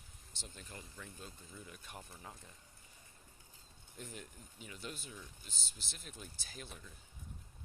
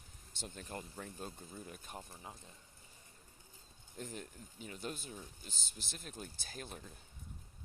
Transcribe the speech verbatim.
something called Rainbow Garuda Copper Naga. You know, those are specifically tailored